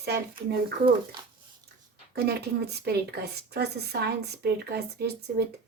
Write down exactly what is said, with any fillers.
self-inner growth, connecting with spirit guides. Trust the signs, spirit guides reach with